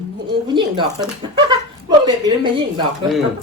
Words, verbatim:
ผู้หญิงดอกคนพวกเล็บอีเป็นไม่ยิ่งดอก